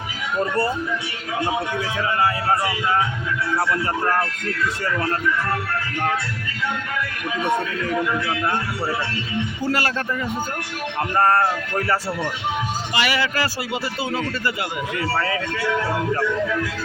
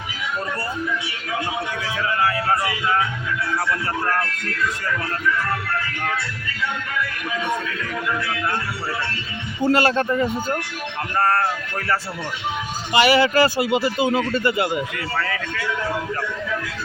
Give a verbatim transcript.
করবো। আমরা প্রতিবেশীরা না, এবারও আমরা শ্রাবণ যাত্রা উচিত বিষয়ে রওনা দিচ্ছি। প্রতি বছরই এরকম আমরা করে থাকি। কোন এলাকা থেকে এসেছো? আমরা কৈলাসহর। পায়ে হেঁটে সৈবতের তো ঊনকোটিতে যাবে? পায়ে হেঁটে যাবো।